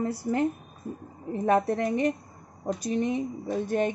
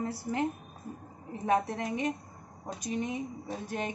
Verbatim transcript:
इसमें हिलाते रहेंगे और चीनी गल जाएगी।